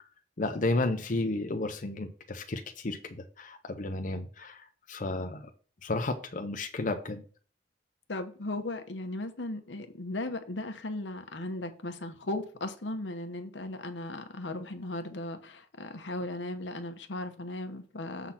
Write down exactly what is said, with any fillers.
لأ، دايمًا في overthinking تفكير كتير كده قبل ما أنام، فبصراحة بتبقى مشكلة بجد. طب هو يعني مثلًا آآ ده ب ده خلّى عندك مثلًا خوف أصلًا من إن أنت لأ أنا هاروح النهارده آآ أحاول أنام، لأ أنا مش هاعرف أنام، ف